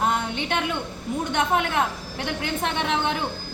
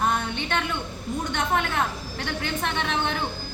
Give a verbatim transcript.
లీటర్లు మూడు దఫాలుగా పెద్దలు ప్రేమ్ సాగర్ రావు గారు